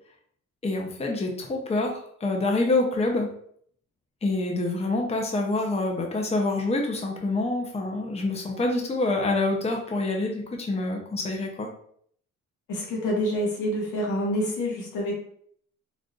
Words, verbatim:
Et en fait, j'ai trop peur, heu, d'arriver au club et de vraiment pas savoir, heu, bah, pas savoir jouer tout simplement. Enfin, je me sens pas du tout, heu, à la hauteur pour y aller. Du coup, tu me conseillerais quoi? Est-ce que tu as déjà essayé de faire un essai juste avec